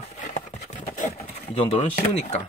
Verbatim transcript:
이 정도는 쉬우니까.